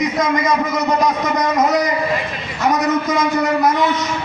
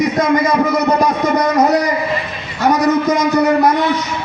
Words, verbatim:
mega প্রকল্প বাস্তবায়ন হলে আমাদের উত্তরাঞ্চলের মানুষ